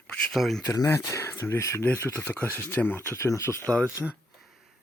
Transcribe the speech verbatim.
почитав інтернет, туди-сюди, тут така система. Це насос ставиться,